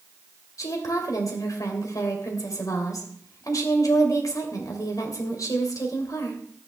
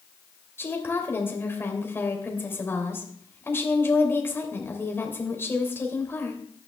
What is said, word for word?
She had confidence in her friend, the Fairy Princess of Oz, and she enjoyed the excitement of the events in which she was taking part.